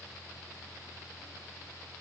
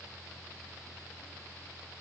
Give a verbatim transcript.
(no speech)